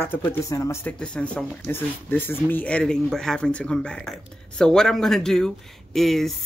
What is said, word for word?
I have to put this in. I'm gonna stick this in somewhere. This is this is me editing but having to come back. So what I'm gonna do is